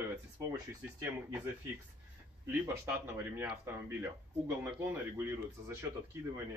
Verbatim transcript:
с помощью системы Isofix, либо штатного ремня автомобиля. Угол наклона регулируется за счет откидывания